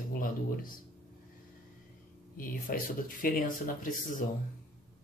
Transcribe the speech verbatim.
reguladores. E faz toda a diferença na precisão.